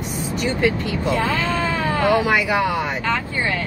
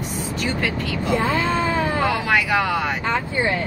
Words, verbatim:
Stupid people. Yeah. Oh my God. Accurate.